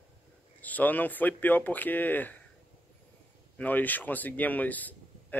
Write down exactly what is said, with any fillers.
Só não foi pior porque nós conseguimos